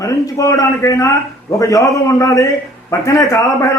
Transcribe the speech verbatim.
స్మరించుకోవడానికైనా ఒక యోగం ఉండాలి. పక్కనే కాలభైరవ